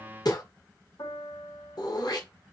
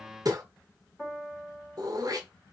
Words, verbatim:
(no speech)